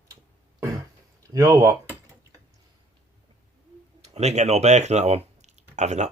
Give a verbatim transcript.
You know what? I didn't get no bacon on that one. Having that.